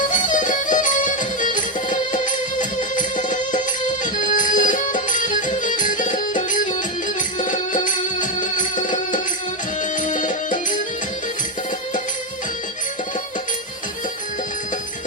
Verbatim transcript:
(no speech)